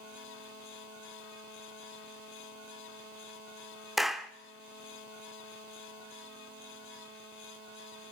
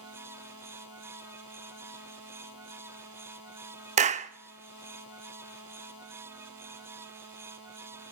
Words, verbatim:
(no speech)